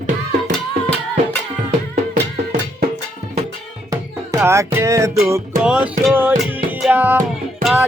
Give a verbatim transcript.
তাকে দুঃখ সইয়া